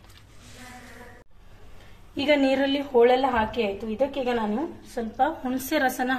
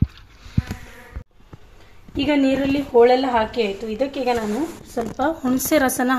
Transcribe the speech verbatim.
ಈಗ ನೀರಲ್ಲಿ ಹೋಳೆಲ್ಲ ಹಾಕಿ ಆಯಿತು. ಇದಕ್ಕೀಗ ನಾನು ಸ್ವಲ್ಪ ಹುಣಸೆ ರಸನ